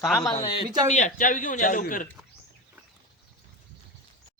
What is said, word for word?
थांब मी चावी घेऊन या लवकर.